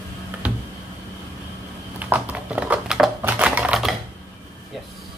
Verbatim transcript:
Yes.